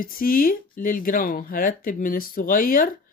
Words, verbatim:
بتي للجران، هرتب من الصغير